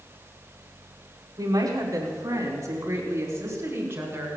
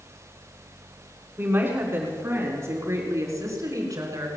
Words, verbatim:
We might have been friends and greatly assisted each other,